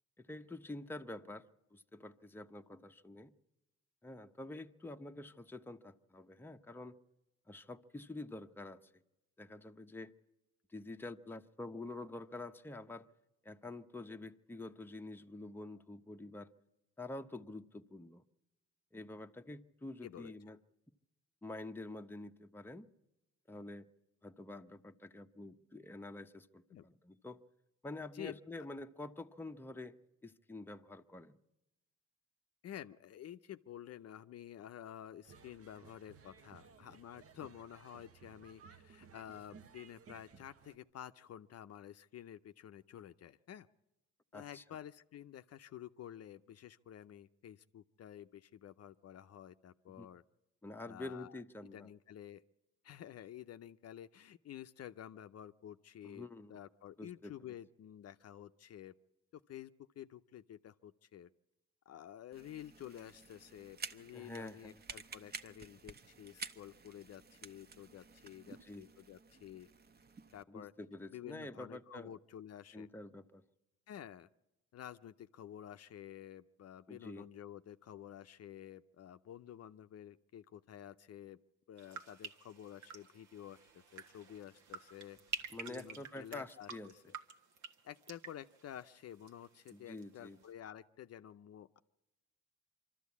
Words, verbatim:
এটা একটু চিন্তার ব্যাপার। বুঝতে পারতেছি আপনার কথা শুনে। হ্যাঁ? তবে একটু আপনাকে সচেতন থাকতে হবে, হ্যাঁ? কারণ আ সবকিছুরই দরকার আছে। দেখা যাবে যে ডিজিটাল প্ল্যাটফর্ম গুলোরও দরকার আছে, আবার একান্ত যে ব্যক্তিগত জিনিসগুলো বন্ধু, পরিবার তারাও তো গুরুত্বপূর্ণ। এই ব্যাপারটাকে একটু ঠিকই যদি মা বলেছেন। মাইন্ডের মধ্যে নিতে পারেন, তাহলে হয়তোবা ব্যাপারটাকে আপনি একটু এনালাইসিস করতে হুম, পারবেন। তো মানে আপনি জি, আসলে মানে কতক্ষণ ধরে স্ক্রিন ব্যবহার করেন? হ্যাঁ, এই যে বললেন আমি আ স্ক্রিন ব্যবহারের কথা। আমার তো মনে হয় যে আমি আ দিনে প্রায় চার থেকে পাঁচ ঘন্টা আমার স্ক্রিনের পেছনে চলে যায়। হ্যাঁ? তো আচ্ছা, একবার স্ক্রিন দেখা শুরু করলে বিশেষ করে আমি ফেসবুকটাই বেশি ব্যবহার করা হয়। হুম। তারপর মানে আর আ বের হইতেই চান না। ইদানিংকালে হ্যাঁ, ইদানিংকালে Instagram ব্যবহার করছি। হুম, তারপর বুঝতে YouTube এ পেরেছি। উম দেখা হচ্ছে। তো Facebook এ ঢুকলে যেটা হচ্ছে আ রিল চলে আসতেছে। রিল হ্যাঁ, আমি হ্যাঁ। একটার পর একটা রিল দেখছি, স্ক্রল করে যাচ্ছি, তো যাচ্ছি, জি, যাচ্ছি, তো যাচ্ছি। তারপর বুঝতে পেরেছি। না বিভিন্ন এই ধরনের ব্যাপারটা খবর চলে আসে। চিন্তার ব্যাপার। হ্যাঁ, রাজনৈতিক খবর আসে, বা জি, বিনোদন জগতের খবর আসে, আ বন্ধু-বান্ধবের কে কোথায় আছে, আ তাদের খবর আসে, ভিডিও আসতেছে, ছবি আসতেছে, মানে বিভিন্ন একটার পর ধরনের একটা লেখা আসতেই আছে। আসতেছে। একটার পর একটা আসছে। মনে হচ্ছে যে জি, জি, একটার জি। পরে আরেকটা যেন মো